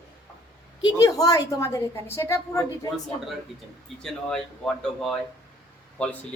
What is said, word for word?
কি কি হয় তোমাদের এখানে সেটা পুরো ডিটেইলস। মডেলার কিচেন কিচেন হয়, ওয়ার্ডরোব হয়, ফল সিলিং